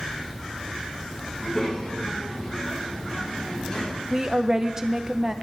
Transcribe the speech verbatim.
We are ready to make amends.